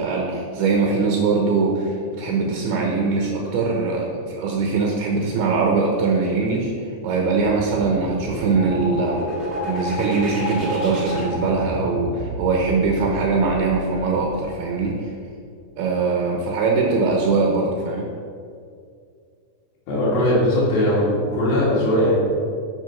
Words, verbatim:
زي ما في ناس برضو بتحب تسمع الانجليش اكتر، في قصدي في ناس بتحب تسمع العربي اكتر من الانجليش، وهيبقى ليها مثلا هتشوف ان ال- المزيكا الانجليش ممكن تبقى درس بالنسبه لها، او هو يحب يفهم حاجه معناها مفهومه له اكتر، فاهمني؟ آه فالحاجات دي بتبقى اذواق برضو، فاهم؟ الرأي بالظبط، هي كلها أذواق يعني.